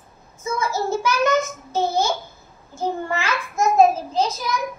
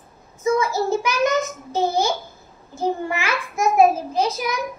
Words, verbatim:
So Independence Day remarks the celebration